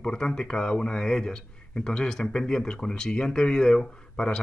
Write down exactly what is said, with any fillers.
importante cada una de ellas. Entonces estén pendientes con el siguiente video para saber